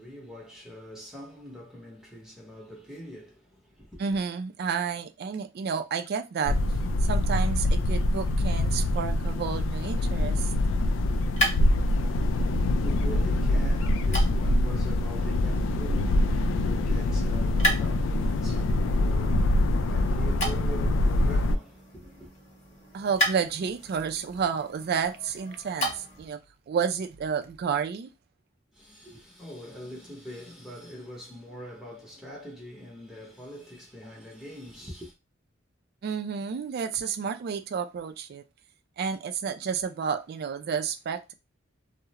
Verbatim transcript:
We watch uh, some documentaries about the period. Mm-hmm. I and you know I get that. Sometimes a good book can spark a whole new interest. It really can. This one was about the young woman who gets uh, caught up in some uh, gladiatorial Oh, gladiators! Wow, that's intense. You know, was it uh, gory? Oh, a little bit, but it was more about the strategy and the politics behind the games. Mm-hmm. That's a smart way to approach it, and it's not just about you know the spect.